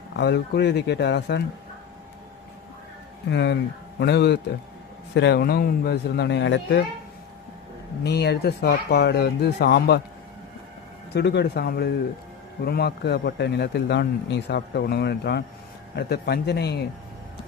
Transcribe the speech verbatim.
அவள் கூறியதை கேட்ட அரசன், உணவு சிற உணவு உண்பது சிறந்தவனை அழைத்து, நீ எடுத்த சாப்பாடு வந்து சாம்பார் சுடுகாடு சாம்பலில் உருமாக்கப்பட்ட நிலத்தில் தான் நீ சாப்பிட்ட உணவு என்றான். அடுத்த பஞ்சனை